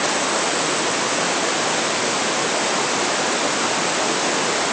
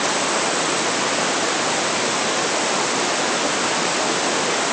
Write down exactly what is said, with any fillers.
(no speech)